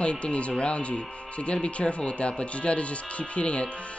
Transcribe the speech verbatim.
point thingies around you. So you gotta be careful with that, but you gotta just keep hitting it.